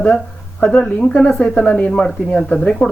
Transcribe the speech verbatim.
ಅದರ ಲಿಂಕ್ ಅನ್ನು ಸಹಿತ ನಾನು ಏನು ಮಾಡ್ತೀನಿ ಅಂತಂದರೆ